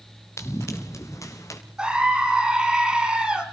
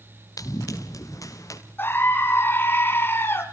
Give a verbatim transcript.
(no speech)